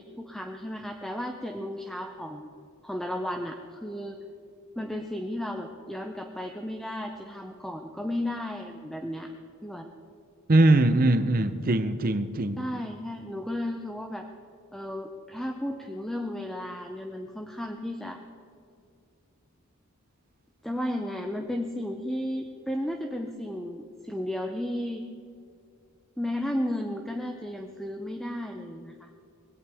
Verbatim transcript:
ทุกครั้งใช่ไหมคะแต่ว่าเจ็ดโมงเช้าของของแต่ละวันอะคือมันเป็นสิ่งที่เราแบบย้อนกลับไปก็ไม่ได้จะทำก่อนก็ไม่ได้แบบเนี้ยพี่บอลอืมอืมอืมจริงจริงจริงใช่ใช่หนูก็เลยรู้สึกว่าแบบเออถ้าพูดถึงเรื่องเวลาเนี่ยมันค่อนข้างที่จะ จะว่ายังไงมันเป็นสิ่งที่เป็นน่าจะเป็นสิ่งสิ่งเดียวที่แม้กระทั่งเงินก็น่าจะยังซื้อไม่ได้เลยนะคะ